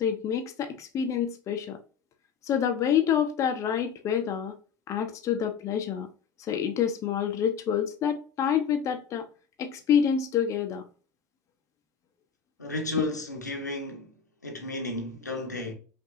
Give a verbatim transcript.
So it makes the experience special. So the weight of the right weather adds to the pleasure. So it is small rituals that tied with that uh, experience together. Rituals giving it meaning, don't they?